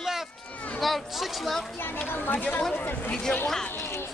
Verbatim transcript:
Left. About six left. You get one? You get one?